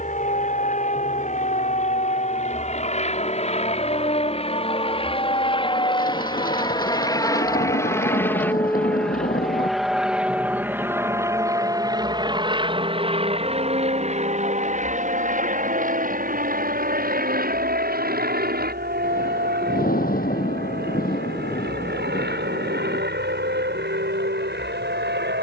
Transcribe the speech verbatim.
(no speech)